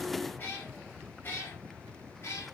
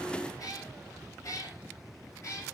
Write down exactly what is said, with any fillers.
(no speech)